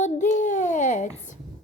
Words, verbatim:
Молодець!